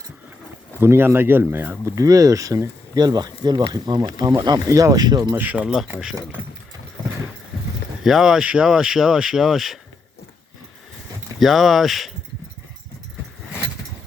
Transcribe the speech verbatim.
Bunun yanına gelme ya. Bu düve seni. Gel bak, gel bakayım. Aman aman aman. Yavaş yavaş maşallah maşallah. Yavaş yavaş yavaş yavaş. Yavaş.